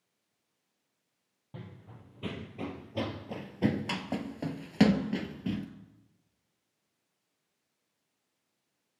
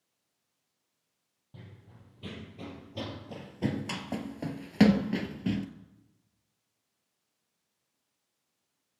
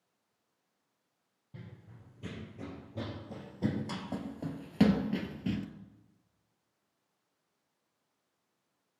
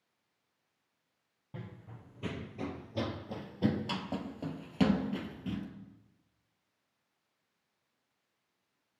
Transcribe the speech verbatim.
(no speech)